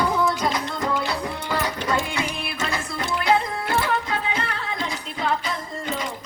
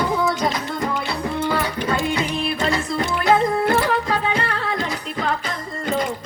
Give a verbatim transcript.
జన్మలోయమ్మ ID మనసు yellow కదడాలంటి పాపల్లో